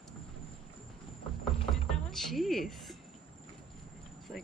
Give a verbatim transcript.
Jeez.